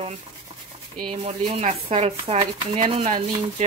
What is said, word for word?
Y molí una salsa y tenían una ninja